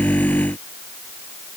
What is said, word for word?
(no speech)